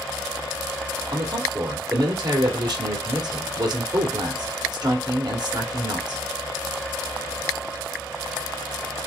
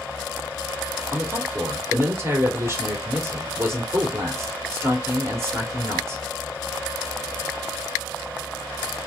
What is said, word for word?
On the top floor, the Military Revolutionary Committee was in full blast, striking and striking knots.